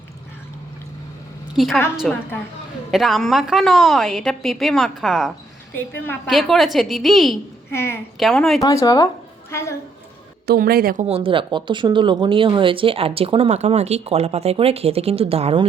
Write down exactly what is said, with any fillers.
কি খাচ্ছ? এটা আম মাখা নয়, এটা পেঁপে মাখা। পেঁপে মাখা কে করেছে? দিদি। হ্যাঁ। কেমন হয়েছে বাবা? ভালো। তোমরাই দেখো বন্ধুরা কত সুন্দর লোভনীয় হয়েছে। আর যে কোনো মাখামাখি কলা পাতায় করে খেতে কিন্তু দারুণ